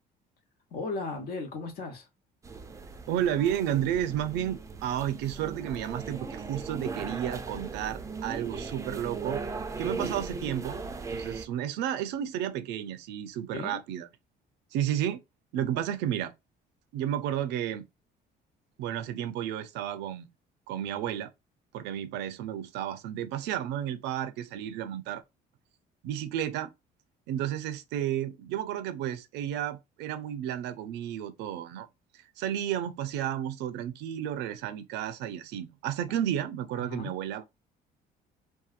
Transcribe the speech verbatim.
Hola Abdel, ¿cómo estás? Hola, bien, Andrés. Más bien, ay, qué suerte que me llamaste porque justo te quería contar algo súper loco que me ha pasado hace tiempo. Entonces, es una, es una, es una historia pequeña, así, súper ¿Sí? rápida. Sí, sí, sí. Lo que pasa es que, mira, yo me acuerdo que, bueno, hace tiempo yo estaba con, con mi abuela, porque a mí para eso me gustaba bastante pasear, ¿no? En el parque, salir a montar bicicleta. Entonces, este, yo me acuerdo que pues ella era muy blanda conmigo, todo, ¿no? Salíamos, paseábamos, todo tranquilo, regresaba a mi casa y así, ¿no? Hasta que un día, me acuerdo que mi Ajá. abuela